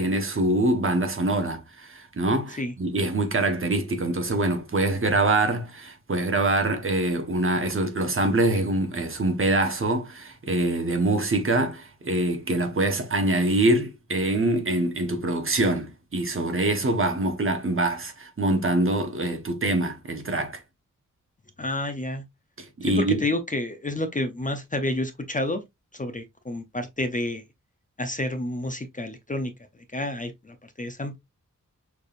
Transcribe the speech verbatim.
tiene su banda sonora, ¿no? Sí, Y, y es muy característico. Entonces, bueno, puedes grabar, puedes grabar eh, una, esos, los samples es un, es un pedazo eh, de música eh, que la puedes añadir en, en- en tu producción. Y sobre eso vas, mocla- vas montando eh, tu tema, el track. ah, ya. Sí, porque te Y digo que es lo que más había yo escuchado sobre con parte de hacer música electrónica. De acá hay la parte de